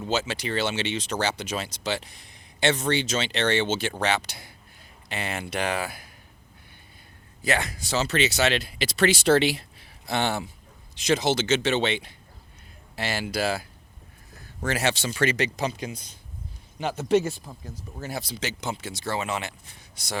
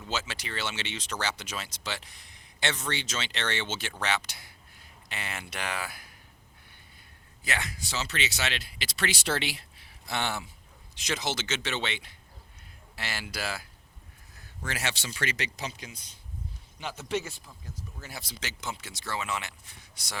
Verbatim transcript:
what material I'm going to use to wrap the joints, but every joint area will get wrapped, and uh, yeah, so I'm pretty excited. It's pretty sturdy, um, should hold a good bit of weight, and uh, we're going to have some pretty big pumpkins. Not the biggest pumpkins, but we're going to have some big pumpkins growing on it. So